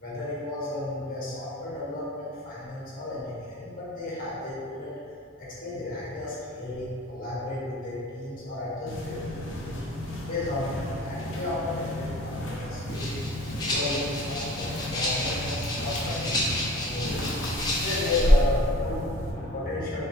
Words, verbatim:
whether it was in a software development, finance, or engineering, but they have they couldn't explain their ideas clearly, collaborate with their teams, or adjust their beliefs based on data, and they often ended in conflicts, slowing confidence, cooperation, or fighting. So this made a true potential